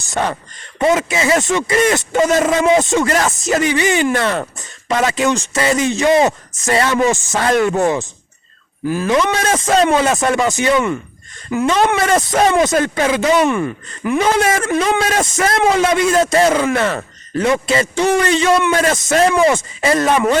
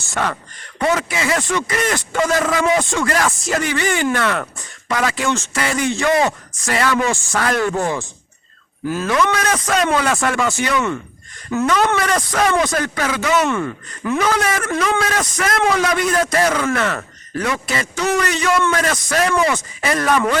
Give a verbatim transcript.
porque Jesucristo derramó su gracia divina para que usted y yo seamos salvos. No merecemos la salvación, no merecemos el perdón, no, le, no merecemos la vida eterna. Lo que tú y yo merecemos es la muerte.